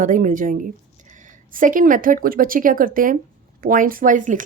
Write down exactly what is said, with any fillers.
ज़्यादा ही मिल जाएंगी। Second method, कुछ बच्चे क्या करते हैं पॉइंट्स वाइज लिख